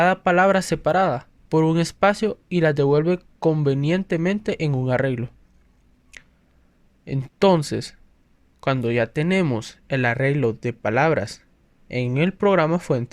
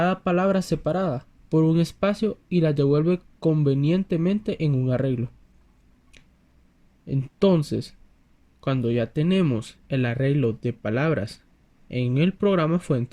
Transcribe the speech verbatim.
cada palabra separada por un espacio y las devuelve convenientemente en un arreglo. Entonces, cuando ya tenemos el arreglo de palabras en el programa fuente,